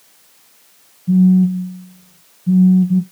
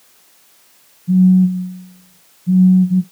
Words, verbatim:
Mm-hmm.